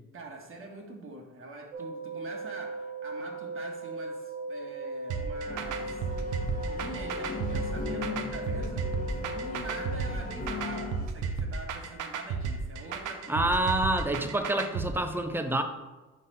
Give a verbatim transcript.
Cara, a série é muito boa. Ela, tu, tu começa a, a matutar assim umas. É, umas linhas de pensamento na tua cabeça. Do nada ela vem falar. Isso aqui que você tava pensando nada disso. É outra coisa. Ah, é tipo aquela que o pessoal tava falando que é da.